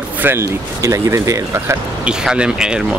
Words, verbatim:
friendly y la gente es baja y Harlem es hermoso.